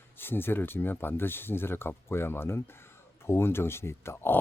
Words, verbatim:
신세를 지면 반드시 신세를 갚고야만은 보훈정신이 있다. 어,